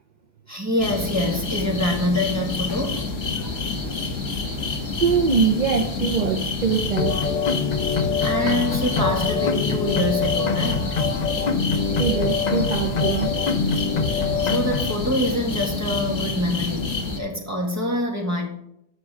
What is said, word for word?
Yes, yes. Is your grandmother in that photo? Hmm, yes, she was. She was there. And she passed away two years ago, right? Yes, she passed away. So that photo isn't just a good memory. It's also a reminder